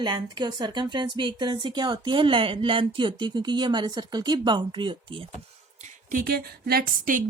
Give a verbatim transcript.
Length की, और circumference भी एक तरह से क्या होती है, लेंथ ही होती है, क्योंकि ये हमारे सर्कल की बाउंड्री होती है। ठीक है, लेट्स टेक